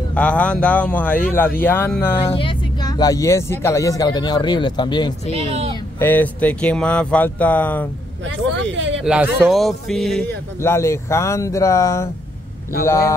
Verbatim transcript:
Ajá, andábamos ahí, la Diana, la Jessica, la Jessica, la Jessica la tenía horribles también. Sí. Este, ¿quién más falta? La Sofi, la, Sofi, la Alejandra, la...